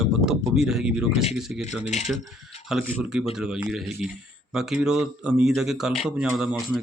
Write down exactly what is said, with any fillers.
ਧੁੱਪ ਵੀ ਰਹੇਗੀ ਵੀਰੋ, ਕਿਸੇ ਕਿਸੇ ਖੇਤਰਾਂ ਦੇ ਵਿੱਚ ਹਲਕੀ ਫੁਲਕੀ ਬੱਦਲਬਾਈ ਵੀ ਰਹੇਗੀ। ਬਾਕੀ ਵੀਰੋ ਉਮੀਦ ਹੈ ਕਿ ਕੱਲ੍ਹ ਤੋਂ ਪੰਜਾਬ ਦਾ ਮੌਸਮ